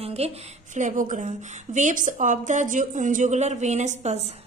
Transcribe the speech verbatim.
फ्लेबोग्राम। Waves of the jugular venous pulse.